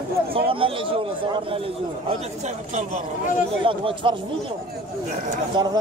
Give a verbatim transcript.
صورنا اللي جوله صورنا اللي جوله هادي حتى نطلع برا لا تفرج فيديو